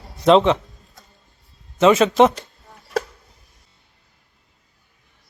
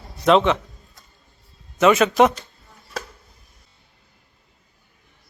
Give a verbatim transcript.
जाऊ का? जाऊ शकतो?